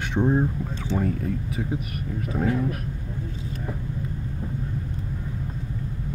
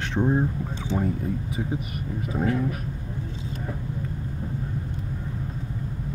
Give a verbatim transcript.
Destroyer, twenty-eight tickets. Here's the names.